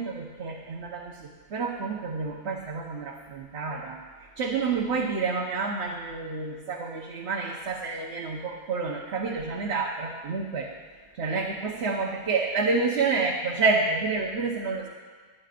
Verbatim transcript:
perché è andata così, però comunque prima o poi questa cosa andrà affrontata. Cioè tu non mi puoi dire ma mia mamma sa come ci rimane, chissà se ne viene un po' colonna, ho capito, c'è un'età, però comunque cioè non è che possiamo, perché la delusione è cocente, pure, pure se non lo